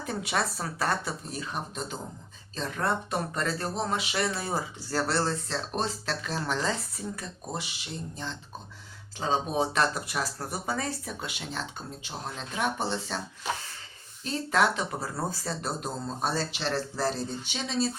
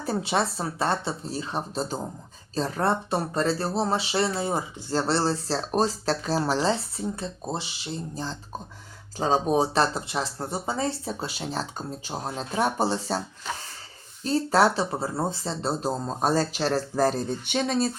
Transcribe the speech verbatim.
Тим часом тато поїхав додому. І раптом перед його машиною з'явилося ось таке малесеньке кошенятко. Слава Богу, тато вчасно зупинився, кошенятком нічого не трапилося. І тато повернувся додому. Але через двері відчинені,